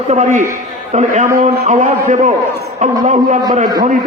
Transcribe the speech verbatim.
করতে পারি তাহলে এমন আওয়াজ দেব আল্লাহু আকবারের ধ্বনি।